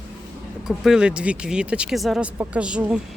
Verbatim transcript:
Купили дві квіточки, зараз покажу.